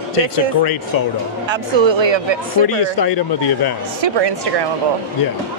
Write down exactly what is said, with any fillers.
takes a great photo. Absolutely a bit super, prettiest item of the event. Super Instagrammable. Yeah.